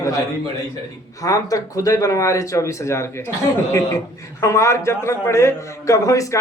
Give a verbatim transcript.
हम तक खुद ही बनवा रहे चौबीस हजार के हमारे जब तक पढ़े कब इसका